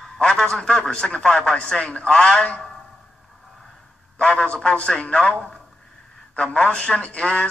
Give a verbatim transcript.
All those in favor signify by saying aye. All those opposed saying no. The motion is